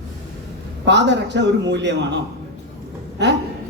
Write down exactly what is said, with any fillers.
പാദരക്ഷ ഒരു മൂല്യമാണോ? ഏ